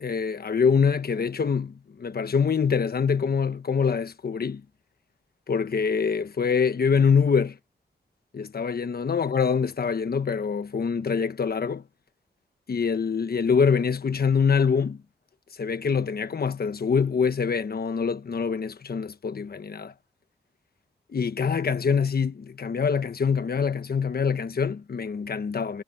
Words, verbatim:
Eh, había una que de hecho m- me pareció muy interesante cómo, cómo la descubrí, porque fue, yo iba en un Uber y estaba yendo, no me acuerdo a dónde estaba yendo, pero fue un trayecto largo y el, y el Uber venía escuchando un álbum, se ve que lo tenía como hasta en su U- USB, no, no lo, no lo venía escuchando en Spotify ni nada. Y cada canción así, cambiaba la canción, cambiaba la canción, cambiaba la canción, me encantaba.